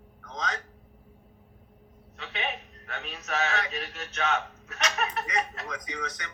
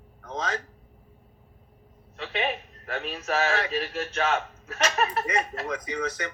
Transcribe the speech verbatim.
I won. Okay, that means I right. did a good job. Yeah, it was, it was simple.